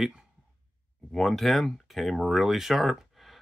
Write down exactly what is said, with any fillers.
one ten came really sharp.